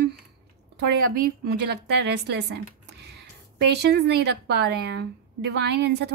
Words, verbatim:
थोड़े अभी मुझे लगता है रेस्टलेस हैं, पेशेंस नहीं रख पा रहे हैं। डिवाइन इनसे